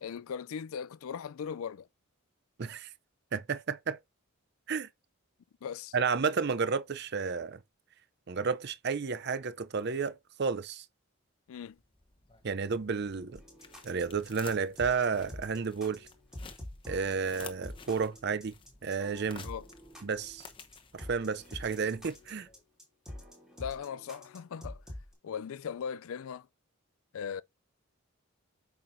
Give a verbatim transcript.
الكاراتيه كنت بروح اتضرب وارجع. بس. انا عامه ما جربتش ما جربتش اي حاجه قتاليه خالص. امم. يعني يا دوب ال- الرياضات اللي انا لعبتها هاند بول، آه، كوره عادي، آه، جيم. اه. بس حرفيا بس مفيش حاجه تاني. لا انا بصراحه والدتي الله يكرمها، آه،